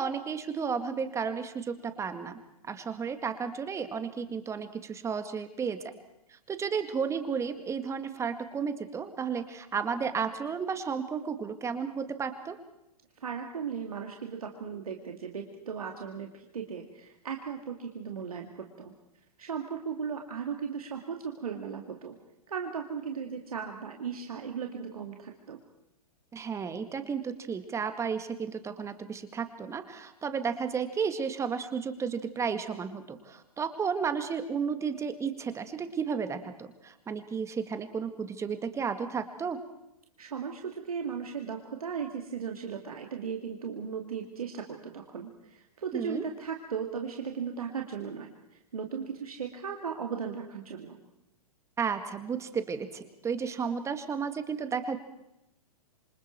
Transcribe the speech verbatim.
অনেকেই শুধু অভাবের কারণে সুযোগটা পান না। আর শহরে টাকার জোরে অনেকেই কিন্তু অনেক কিছু সহজে পেয়ে যায়। তো যদি ধনী গরিব এই ধরনের ফারাকটা কমে যেত, তাহলে আমাদের আচরণ বা সম্পর্কগুলো কেমন হতে পারতো? ফারাক কমলে মানুষ কিন্তু তখন দেখতেন যে ব্যক্তিত্ব বা আচরণের ভিত্তিতে একে অপরকে কিন্তু মূল্যায়ন করত। সম্পর্কগুলো আরো কিন্তু সহজ ও খোলামেলা হতো, কারণ তখন কিন্তু এই যে চাপ বা ঈর্ষা এগুলো কিন্তু কম থাকতো। হ্যাঁ, এটা কিন্তু ঠিক। চাপ আর ইসে কিন্তু তখন এত বেশি থাকতো না। তবে দেখা যায় কি যে সবার সুযোগটা যদি প্রায়ই সমান হতো, তখন মানুষের উন্নতির যে ইচ্ছেটা সেটা কিভাবে দেখাতো? মানে কি সেখানে কোনো প্রতিযোগিতা কি আদৌ থাকতো? সমান সুযোগে মানুষের দক্ষতা আর এই যে সৃজনশীলতা এটা দিয়ে কিন্তু উন্নতির চেষ্টা করতো তখন। হুম। প্রতিযোগিতা থাকতো, তবে সেটা কিন্তু টাকার জন্য নয়, নতুন কিছু শেখা বা অবদান রাখার জন্য। আচ্ছা, বুঝতে পেরেছি। তো এই যে সমতার সমাজে কিন্তু দেখা